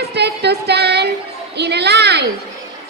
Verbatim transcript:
To stand in a line.